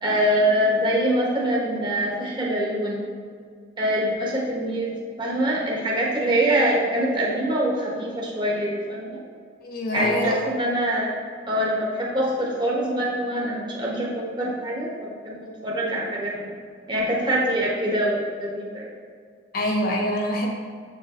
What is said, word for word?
آه زي مثلا آه، سحر العيون، آه الباشا تلميذ، فاهمة الحاجات اللي هي كانت قديمة وخفيفة شوية دي، فاهمة. ايوه يعني ايوه. بحس ان انا اه لما بحب افصل خالص بقى، اللي هو انا مش قادرة افكر في حاجة، فبحب اتفرج على الحاجات دي. يعني كانت هادية كده ولذيذة يعني. ايوه ايوه انا بحب